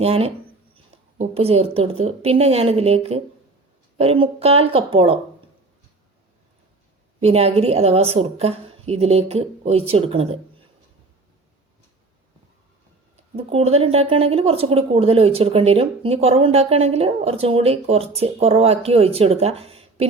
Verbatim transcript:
ഞാൻ ഉപ്പ് ചേർത്ത് കൊടുത്തു. പിന്നെ ഞാനിതിലേക്ക് ഒരു മുക്കാൽ കപ്പോളം വിനാഗിരി അഥവാ സുർക്ക ഇതിലേക്ക് ഒഴിച്ചെടുക്കുന്നത്. ഇത് കൂടുതൽ ഉണ്ടാക്കുകയാണെങ്കിൽ കുറച്ചും കൂടി കൂടുതൽ ഒഴിച്ചെടുക്കേണ്ടി വരും. ഇനി കുറവുണ്ടാക്കുകയാണെങ്കിൽ കുറച്ചും കൂടി കുറച്ച് കുറവാക്കി ഒഴിച്ചെടുക്കുക. പിന്നെ